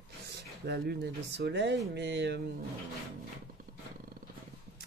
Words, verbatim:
la lune et le soleil, mais euh,